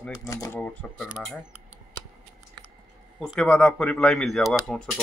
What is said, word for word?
एक नंबर पर व्हाट्सअप करना है। उसके बाद आपको रिप्लाई मिल जाएगा नोट से